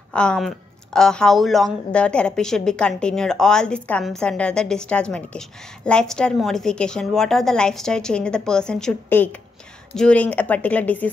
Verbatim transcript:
um, uh, how long the therapy should be continued. All this comes under the discharge medication. Lifestyle modification. What are the lifestyle changes the person should take during a particular disease